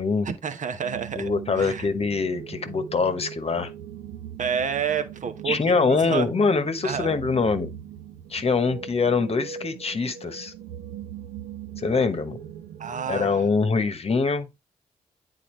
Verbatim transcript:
Eu gostava daquele Kik Butovski lá. É, pô, pô, que Tinha um, gostoso. mano, vê se você lembra o nome. Tinha um que eram dois skatistas. Você lembra, mano? Era Ah, um ruivinho